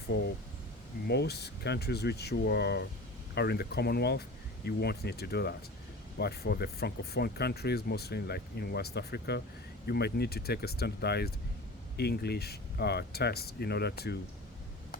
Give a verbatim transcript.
For most countries which are, are in the Commonwealth, you won't need to do that. But for the Francophone countries, mostly like in West Africa, you might need to take a standardized English uh, test in order to